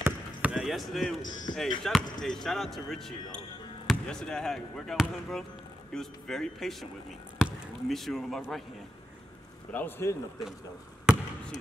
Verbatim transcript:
Man, yesterday, hey, shout, hey, shout out to Richie, though. Yesterday I had a workout with him, bro. He was very patient with me. With me shooting with my right hand. But I was hitting the things, though.